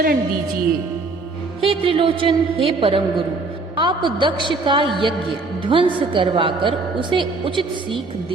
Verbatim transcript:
शरण दीजिए। हे त्रिलोचन, हे परम गुरु, आप दक्ष का यज्ञ ध्वंस करवाकर उसे उचित सीख